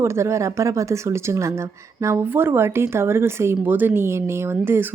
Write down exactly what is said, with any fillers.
ஒரு தடவை ரப்பரை பார்த்து சொல்லிச்சுங்களாங்க, நான் ஒவ்வொரு வாட்டியும் தவறுகள் செய்யும்போது நீ என்னை வந்து